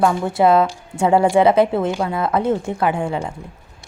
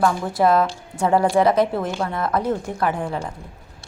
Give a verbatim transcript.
बांबूच्या झाडाला जरा काही पिवळेपणा आली होती, काढायला लागले.